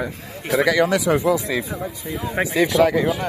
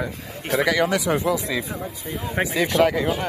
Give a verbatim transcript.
Can I get you on this one as well, Steve? Steve, Steve can I get you on that?